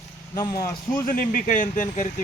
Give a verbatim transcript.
ನಮ್ಮ ಸೂಜು ನಿಂಬಿಕಾಯಿ ಅಂತ ಏನು ಕರಿತೀವಿ